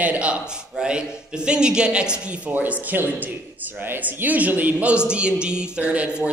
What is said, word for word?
head up, right? The thing you get X P for is killing dudes, right? So usually most D and D, third ed, fourth